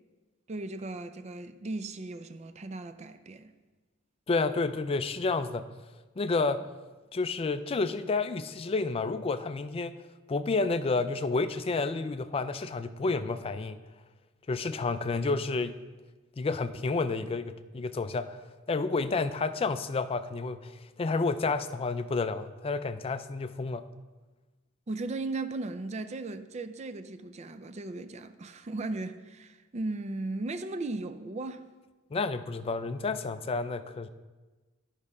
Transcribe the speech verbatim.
对于这个这个利息有什么太大的改变？对啊，对对对，是这样子的。那个就是这个是大家预期之内的嘛。如果它明天不变那个就是维持现在的利率的话，那市场就不会有什么反应，就是市场可能就是一个很平稳的一个一个一个走向。但如果一旦它降息的话，肯定会；但它如果加息的话，那就不得了了。它要敢加息，那就疯了。我觉得应该不能在这个这这个季度加吧，这个月加吧，我感觉嗯没什么理由啊。那就不知道，人家想加，那可